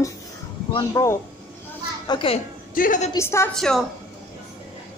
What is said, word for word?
One bowl. Okay. Do you have a pistachio?